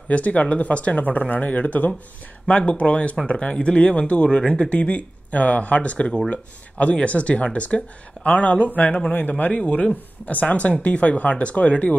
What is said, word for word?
ST கார்டிலேருந்து first என்ன பண்ணுறேன் நான் எடுத்ததும் மேக்புக் ப்ரோ தான் யூஸ் பண்ணிருக்கேன். இதுலேயே வந்து ஒரு ரெண்டு டிபி ஹார்ட் டிஸ்க் இருக்குது உள்ள, அதுவும் எஸ்எஸ்டி ஹார்ட் டிஸ்க்கு. ஆனாலும் நான் என்ன பண்ணுவேன், இந்த மாதிரி ஒரு சாம்சங் டி ஃபைவ் ஹார்ட் டிஸ்க்கோ இல்லாட்டி